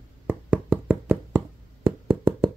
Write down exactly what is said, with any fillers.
(no speech)